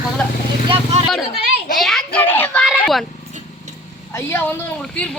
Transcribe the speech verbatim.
ஐயா வந்து உங்களுக்கு தீர்ப்பு